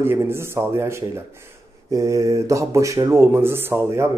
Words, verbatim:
yemenizi sağlayan şeyler. Daha başarılı olmanızı sağlayan